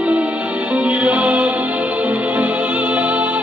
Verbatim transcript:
(no speech)